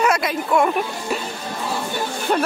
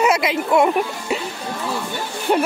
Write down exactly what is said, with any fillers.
Kaging ko.